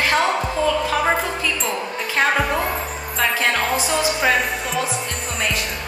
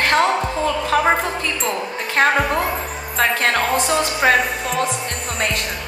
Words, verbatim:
Help hold powerful people accountable, but can also spread false information.